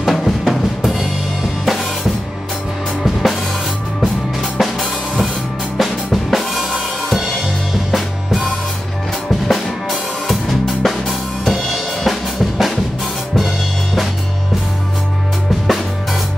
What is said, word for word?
(no speech)